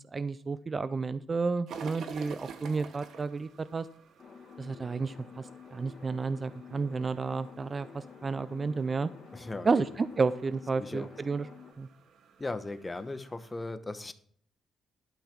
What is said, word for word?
eigentlich so viele Argumente, ne, die auch du mir gerade da geliefert hast, dass er da eigentlich schon fast gar nicht mehr nein sagen kann, wenn er da da hat er ja fast keine Argumente mehr. Ja, Ja, also ich danke dir auf jeden Fall sehe ich für auch für die so. Unterstützung. Ja, sehr gerne. Ich hoffe, dass ich